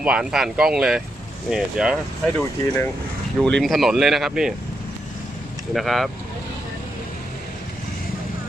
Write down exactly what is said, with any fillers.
หวานผ่านกล้องเลยนี่เดี๋ยวให้ดูอีกทีนึงอยู่ริมถนนเลยนะครับนี่นี่นะครับ